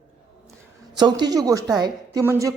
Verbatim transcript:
चौथी जी गोष्ट आहे ती म्हणजे